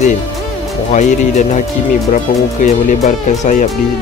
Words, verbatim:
Muhairi dan Hakimi berapa muka yang melebarkan sayap di